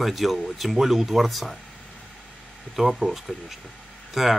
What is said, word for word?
наделала, тем более у дворца. Это вопрос, конечно. Так.